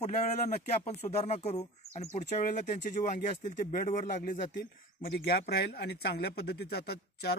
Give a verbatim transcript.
पुढल्या वेळेला नक्की आपण सुधारणा करू आणि पुढच्या वेळेला त्यांचे जे वांगे असतील ते बेडवर लागले जातील, म्हणजे गॅप राहील आणि चांगल्या पद्धतीचं आता चार